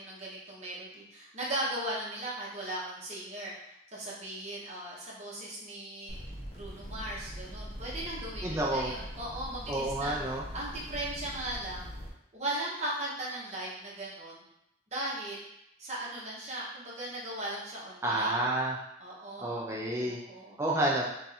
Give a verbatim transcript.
ng ganitong melody. Nagagawa na nila kahit wala kang singer. Sasabihin, uh, sa boses ni Bruno Mars, gano'n. Pwede nang gawin mo na yun. Oo, mabilis Oo, na. Ano? Ang diferensya nga lang, walang kakanta ng live na gano'n dahil sa ano lang siya, kumbaga nagawa lang siya online. Ah, Oo. okay. Oo. Oo nga, no?